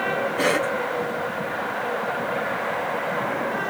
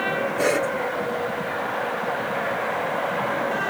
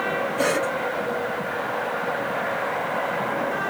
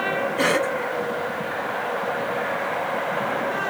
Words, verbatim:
(no speech)